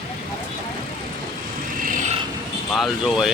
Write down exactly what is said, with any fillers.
માલ જોવો